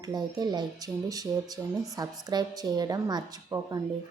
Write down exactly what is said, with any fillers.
అట్లయితే లైక్ చేయండి, షేర్ చేయండి, సబ్స్క్రైబ్ చేయడం మర్చిపోకండి.